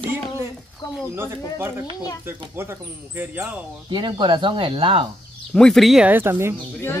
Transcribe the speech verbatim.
libre como y no se comporta, como, se comporta como mujer ya. ¿O? Tiene un corazón helado. Muy fría es también. Muy fría.